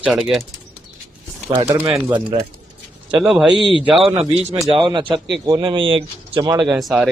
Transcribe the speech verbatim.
चढ़ गए, स्पाइडरमैन बन रहा है। चलो भाई जाओ ना, बीच में जाओ ना, छत के कोने में ही एक चमड़ गए सारे।